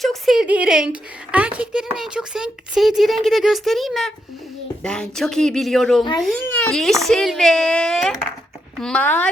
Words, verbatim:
çok sevdiği renk. Erkeklerin en çok sevdiği rengi de göstereyim mi? Ben çok iyi biliyorum. Yeşil ve mavi.